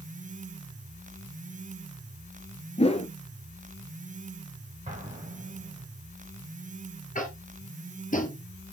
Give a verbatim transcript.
(no speech)